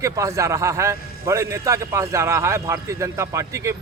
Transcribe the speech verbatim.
के पास जा रहा है, बड़े नेता के पास जा रहा है, भारतीय जनता पार्टी के